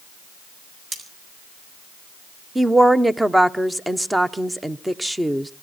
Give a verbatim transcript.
He wore knickerbockers and stockings and thick shoes.